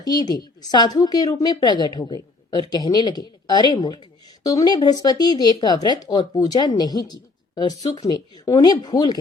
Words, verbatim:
सती देव साधु के रूप में प्रकट हो गए और कहने लगे, अरे मूर्ख, तुमने बृहस्पति देव का व्रत और पूजा नहीं की और सुख में उन्हें भूल गए।